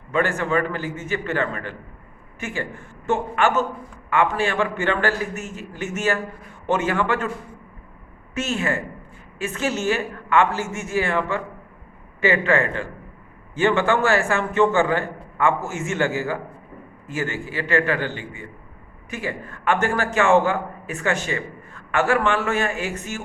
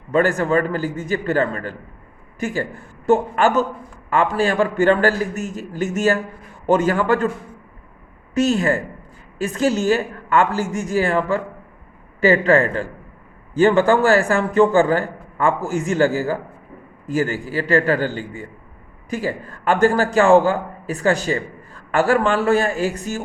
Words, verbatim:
बड़े से वर्ड में लिख दीजिए पिरामिडल। ठीक है, तो अब आपने यहाँ पर पिरामिडल लिख दीजिए लिख दिया, और यहाँ पर जो टी है इसके लिए आप लिख दीजिए यहाँ पर टेट्राहेड्रल। ये मैं बताऊँगा ऐसा हम क्यों कर रहे हैं, आपको ईजी लगेगा। ये देखिए ये टेट्राहेड्रल लिख दिया। ठीक है, अब देखना क्या होगा इसका शेप। अगर मान लो यहाँ एक सी